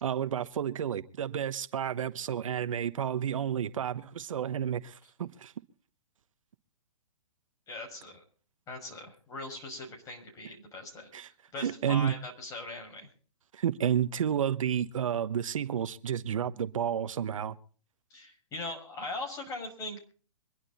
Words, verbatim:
Uh, what about Fully Killer? The best five episode anime, probably the only five episode anime. Yeah, that's a that's a real specific thing to be the best at. Best five and, episode anime. And two of the uh the sequels just dropped the ball somehow. You know, I also kind of think